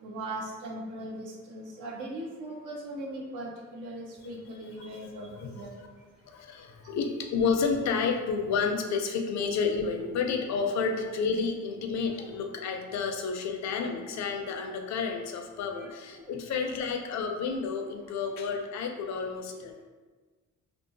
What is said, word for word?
vast temporal distance. Uh, did you focus on any particular historical event or figure? It wasn't tied to one specific major event, but it offered a really intimate look at the social dynamics and the undercurrents of power. It felt like a window into a world I could almost touch.